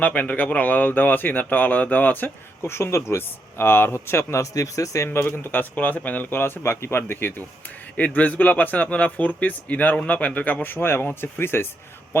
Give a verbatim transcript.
না, প্যান্টের কাপড় আলাদা আলাদা দেওয়া আছে, ইনারটাও আলাদা দেওয়া আছে, খুব সুন্দর ড্রেস। আর হচ্ছে আপনার স্লিপসে সেমভাবে কিন্তু কাজ করা আছে, প্যানেল করা আছে। বাকি পার্ট দেখিয়ে দেবো। এই ড্রেসগুলো পাচ্ছেন আপনারা ফোর পিস, ইনার, ওড়না, প্যান্টের কাপড় সহ এবং হচ্ছে ফ্রি সাইজ।